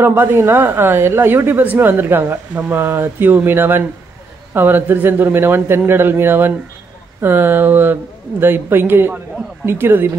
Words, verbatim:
அப்புறம் பார்த்தீங்கன்னா எல்லா யூடியூபர்ஸுமே வந்திருக்காங்க. நம்ம தீவு மீனவன், அப்புறம் திருச்செந்தூர் மீனவன், தென்கடல் மீனவன், இந்த இப்போ இங்கே நிற்கிறது